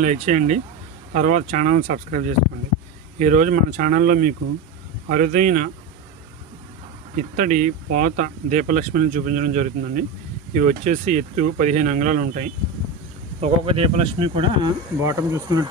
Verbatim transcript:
Like చేయండి, తర్వాత channel subscribe చేసుకోండి. ఈరోజు మన ఛానల్లో మీకు అరుదైన ఇత్తడి పోత దీపలక్ష్మిని చూపించడం జరుగుతుందండి. ఇవి వచ్చేసి ఎత్తు పదిహేను అంగుళాలు ఉంటాయి. ఒక్కొక్క దీపలక్ష్మి కూడా బాటం చూసుకున్నట్టు